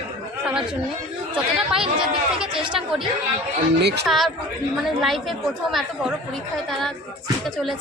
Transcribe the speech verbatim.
সবার জন্য যতটা পাই নিজের দিক থেকে চেষ্টা করি। আর মানে লাইফে প্রথম এত বড় পরীক্ষায় তারা দিতে চলেছে,